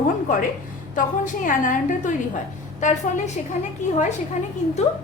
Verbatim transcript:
গ্রহণ করে তখন সেই অ্যানায়নটা তৈরি হয়। তার ফলে সেখানে কি হয়, সেখানে কিন্তু